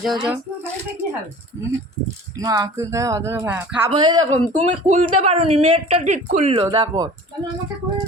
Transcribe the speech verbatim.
খাবো, দেখো তুমি খুলতে পারোনি, মেয়েরটা ঠিক খুললো দেখো।